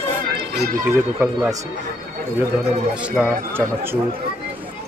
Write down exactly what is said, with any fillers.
এইদিকে যে দোকানগুলো আছে বিভিন্ন ধরনের মশলা, চানাচুর,